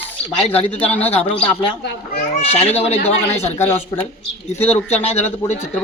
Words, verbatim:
bite झाली तर त्यांना न घाबरवता आपल्या शाळेजवळ एक दवाखाना आहे सरकारी हॉस्पिटल, तिथे जर उपचार नाही झाला तर पुढे छत्रपती